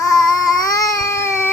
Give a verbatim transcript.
(no speech)